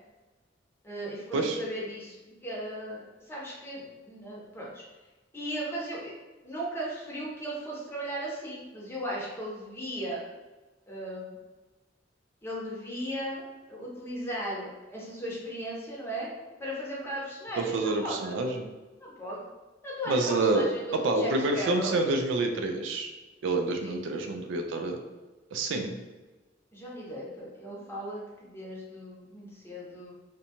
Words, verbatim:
Eh, e ficou sem Pois, saber disso, porque, eh, sabes que, n prontos. E, mas eu eu nunca referiu que ele fosse trabalhar assim, mas eu acho que ele devia, hã, ele devia utilizar essa sua experiência, não é, para fazer um bocado a para personagem. Não fazer a pode, personagem. não pode. Então tu és Mas, uma ah, personagem opa, do o Jack primeiro filme saiu em Sparrow. dois mil e três. Ele em dois mil e três não devia estar a assim. Johnny Depp, ele fala de que desde muito cedo